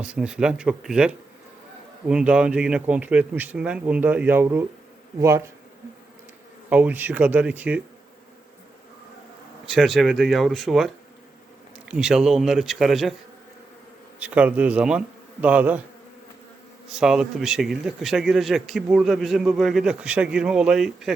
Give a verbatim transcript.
falan çok güzel. Bunu daha önce yine kontrol etmiştim ben. Bunda yavru var. Avuç içi kadar iki çerçevede yavrusu var. İnşallah onları çıkaracak. Çıkardığı zaman daha da sağlıklı bir şekilde kışa girecek ki burada bizim bu bölgede kışa girme olayı pek